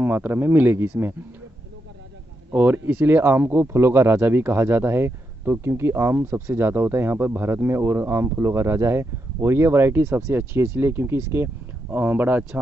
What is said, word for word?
मात्रा में मिलेगी इसमें। और इसलिए आम को फलों का राजा भी कहा जाता है, तो क्योंकि आम सबसे ज़्यादा होता है यहाँ पर भारत में और आम फलों का राजा है। और ये वैरायटी सबसे अच्छी है इसलिए क्योंकि इसके बड़ा अच्छा